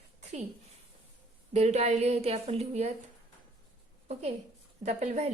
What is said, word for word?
Three. Delta आलेली आहे ते आपण लिहूयात. ओके, आता आपल्याला व्हॅल्यू